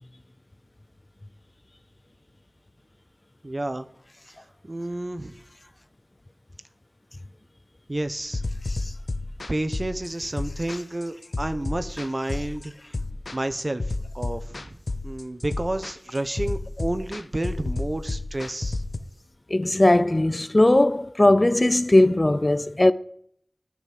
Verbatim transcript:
Yeah. Mm, yes. Patience is something uh, I must remind myself of, mm, because rushing only build more stress. Exactly. Slow progress is still progress.